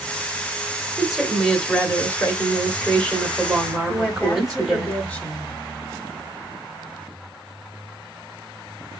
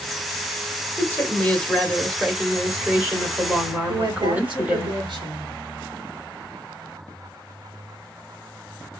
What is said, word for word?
It certainly is rather a striking illustration of the long arm of coincidence.